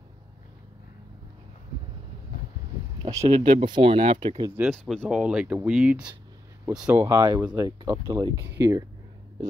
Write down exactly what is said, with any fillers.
I should have did before and after, because this was all like the weeds was so high, it was like up to like here.